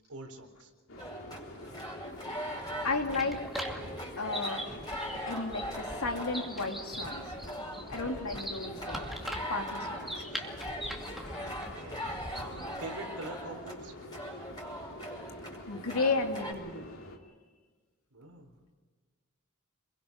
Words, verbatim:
old songs. I like, uh, I mean, like the silent white songs. I don't like those party songs. Favorite color combos? Grey and blue.